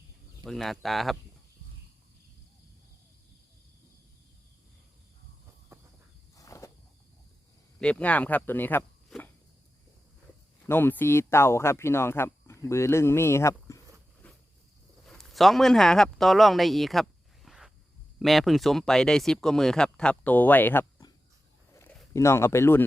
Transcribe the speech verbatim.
เบิ่งหน้าตาครับเล็บงามครับตัวนี้ครับนมสีเต่าครับพี่น้องครับบือลึงมีครับสองหมื่นหาครับต่อรองได้อีกครับแม่พึ่งสมไปได้สิบกว่ามือครับทับโตไว้ครับพี่น้องเอาไปรุ่น